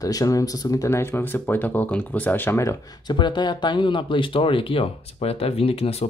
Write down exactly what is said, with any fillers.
Tá deixando mesmo seu segundo internet, mas você pode estar colocando o que você achar melhor. Você pode até estar indo na Play Store aqui, ó. Você pode até vir aqui na sua